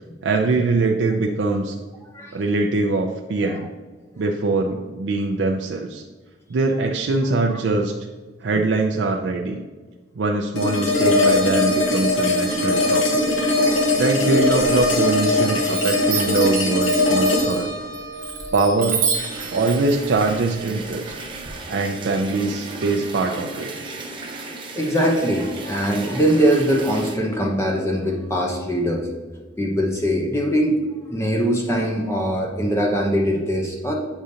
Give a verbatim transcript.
Every relative becomes a relative of P M before being themselves. Their actions are judged, headlines are ready. One small mistake by them becomes a national topic. That kind of love position affecting loved ones must hurt. Power always charges interest, and families face part of it. Exactly. And then there's the constant comparison with past leaders. People say during Nehru's time or Indira Gandhi did this or